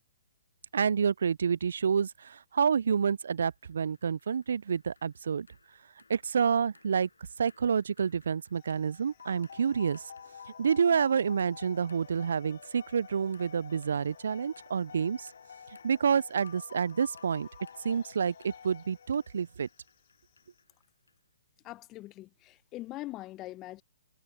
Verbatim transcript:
And your creativity shows how humans adapt when confronted with the absurd. It's a like psychological defense mechanism. I'm curious. Did you ever imagine the hotel having secret room with a bizarre challenge or games? Because at this at this point it seems like it would be totally fit. Absolutely. In my mind, I imagine